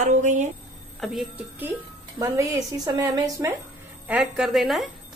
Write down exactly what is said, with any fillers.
हो गई हैं। अब ये टिक्की बन रही है, इसी समय हमें इसमें ऐड कर देना है